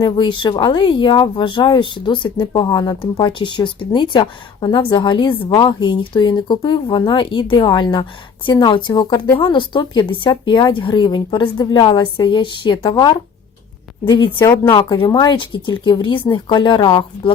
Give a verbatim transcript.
не вийшов, але я вважаю, що досить непогана. Тим паче, що спідниця, вона взагалі з ваги, ніхто її не купив, вона ідеальна. Ціна у цього кардигану сто п'ятдесят п'ять гривень. Перездивлялася я ще товар. Дивіться, однакові маєчки, тільки в різних кольорах.